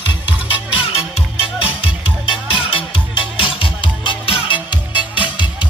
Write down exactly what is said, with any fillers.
(no speech)